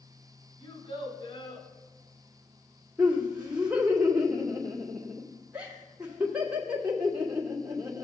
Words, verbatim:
You go, girl.